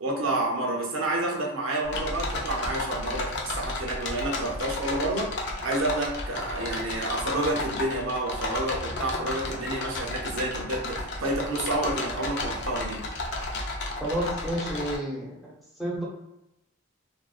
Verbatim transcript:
واطلع مره، بس انا عايز اخدك معايا مره بقى تطلع معايا في الساعات هناك، بما انك ما رحتهاش ولا مره. عايز اخدك يعني افرجك الدنيا بقى وافرجك وبتاع، افرجك الدنيا ماشيه هناك ازاي. انت بجد فايتك نص عمرك انك عمرك ما رحتها دي. خلاص ماشي. الصيف ده